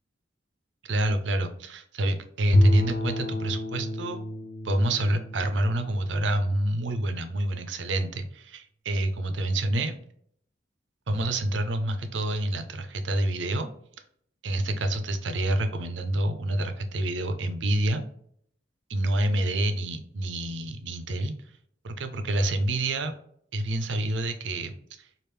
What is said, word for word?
Claro, claro. Sabe, eh, teniendo en cuenta tu presupuesto, podemos hablar- armar una computadora muy buena, muy buena, excelente. Eh, como te mencioné, vamos a centrarnos más que todo en la tarjeta de video. En este caso te estaría recomendando una tarjeta de video Nvidia y no A M D ni, ni, ni Intel. ¿Por qué? Porque las Nvidia es bien sabido de que